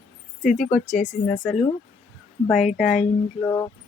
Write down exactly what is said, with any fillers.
స్థితికి వచ్చేసింది అసలు. బయట ఇంట్లో